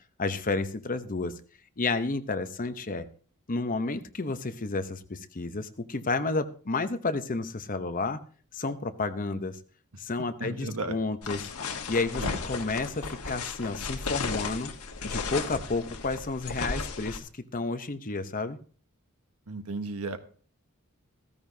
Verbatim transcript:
As diferenças entre as duas. E aí interessante é, no momento que você fizer essas pesquisas, o que vai mais a mais aparecer no seu celular são propagandas, são até Verdade. descontos, e aí você começa a ficar assim, ó, se informando de pouco a pouco quais são os reais preços que estão hoje em dia, sabe? Entendi, é.